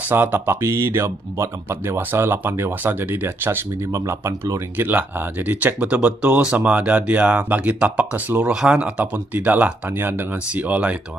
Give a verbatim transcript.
tapi dia buat empat dewasa, delapan dewasa, jadi dia charge minimum lapan puluh ringgit lah. Uh, jadi cek betul-betul sama ada dia bagi tapak keseluruhan ataupun tidak lah. Tanya dengan C E O lah itu.